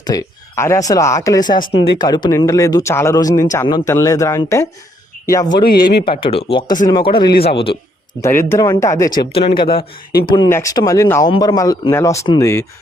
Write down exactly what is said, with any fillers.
అరే అసలు ఆకలి వేసేస్తుంది, కడుపు నిండలేదు, చాలా రోజుల నుంచి అన్నం తినలేదురా అంటే ఎవ్వడు ఏమీ పెట్టడు, ఒక్క సినిమా కూడా రిలీజ్ అవ్వదు. దరిద్రం అంటే అదే చెప్తున్నాను కదా. ఇప్పుడు నెక్స్ట్ మళ్ళీ నవంబర్ నెల వస్తుంది,